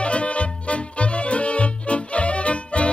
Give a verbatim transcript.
(no speech)